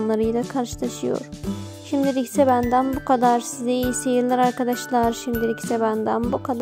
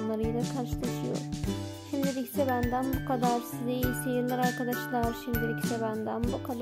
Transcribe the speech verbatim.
sorunlarıyla karşılaşıyor. Şimdilik ise benden bu kadar. Size iyi seyirler arkadaşlar. Şimdilik ise benden bu kadar.